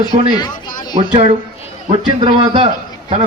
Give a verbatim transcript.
వచ్చాడు. వచ్చిన తర్వాత తన